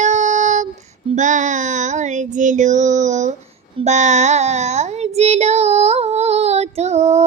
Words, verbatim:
বাজলো বাজলো তো